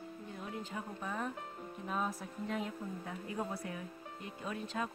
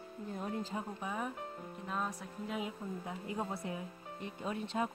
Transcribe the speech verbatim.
이제 어린 자구가 이렇게 나와서 굉장히 예쁩니다. 이거 보세요. 이렇게 어린 자구